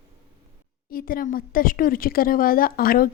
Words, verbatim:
ಈ ಥರ ಮತ್ತಷ್ಟು ರುಚಿಕರವಾದ ಆರೋಗ್ಯ